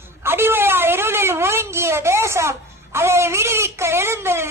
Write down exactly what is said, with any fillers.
அடிமையா இருளில் மூழ்கிய தேசம் அதை விடுவிக்க எழுந்தது